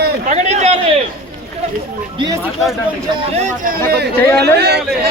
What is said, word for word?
ప్రకటించాలి.